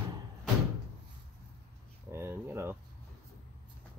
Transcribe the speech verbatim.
And, you know,